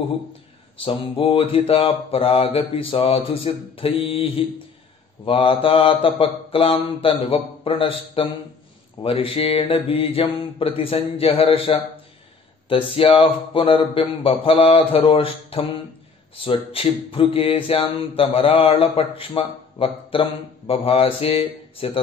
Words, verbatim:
संबोधिता प्रागपि साधु सिद्धैः वातातपक्लान्तमिव प्रणष्टं वर्षेण बीजं प्रतिसञ्जहर्ष तस्याः पुनर्बिम्बफलाधरोष्ठं स्वच्छिभ्रुकेशान्तमराळपक्ष्म वक्त्रं बभासे